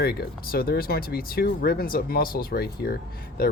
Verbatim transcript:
Very good. So there's going to be two ribbons of muscles right here that